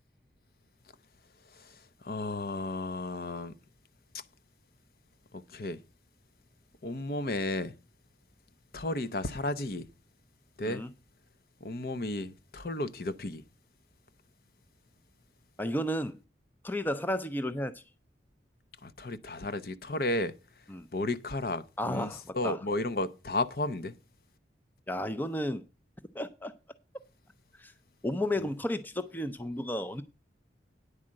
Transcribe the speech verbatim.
어, 오케이. 온몸에 털이 다 사라지기 대 음. 온몸이 털로 뒤덮이기. 아, 이거는 털이 다 사라지기로 해야지. 아, 털이 다 사라지기. 털에 음. 머리카락, 아, 몬스터 맞다. 뭐 이런 거 다 포함인데? 야, 이거는 온몸에 그럼 털이 뒤덮이는 정도가 어느